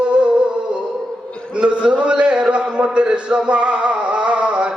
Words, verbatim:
নুজুলে রহমতের সময়